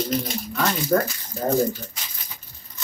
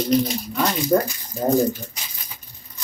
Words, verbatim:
இதுதான் இந்த டயலைட்டர்.